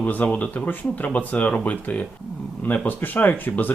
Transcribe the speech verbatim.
Ви заводите вручну, треба це робити не поспішаючи, без